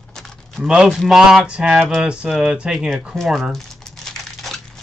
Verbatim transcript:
Most mocks have us uh, taking a corner.